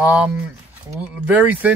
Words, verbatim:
Um, very thin